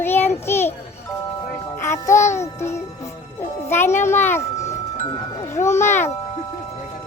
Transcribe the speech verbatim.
কোরিয়ানচি আতর জায়নামাজ রুমাল